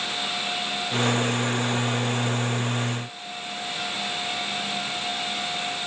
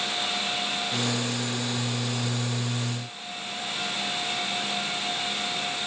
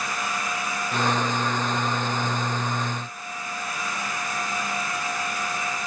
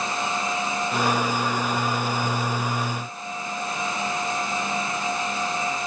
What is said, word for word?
(no speech)